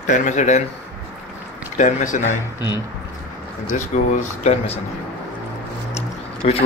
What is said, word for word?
Ten में से ten, ten में से नाइन, दिस गोज टेन में से नाइन.